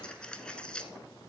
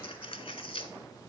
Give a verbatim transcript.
(no speech)